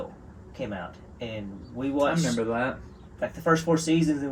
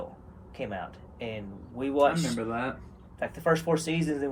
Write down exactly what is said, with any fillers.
came out, and we watched. I remember that. Like the first four seasons.